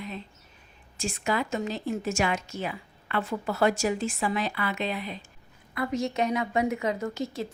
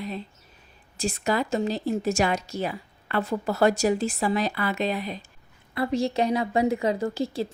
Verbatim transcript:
है जिसका तुमने इंतज़ार किया, अब वो बहुत जल्दी समय आ गया है। अब ये कहना बंद कर दो कि कितना